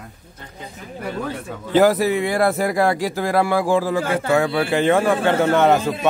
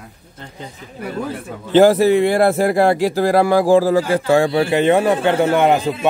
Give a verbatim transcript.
Yo si viviera cerca de aquí estuviera más gordo de lo que estoy, porque yo no perdonara a su padre.